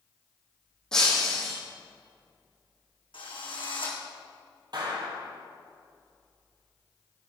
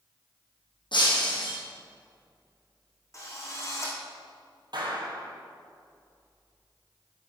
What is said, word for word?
(no speech)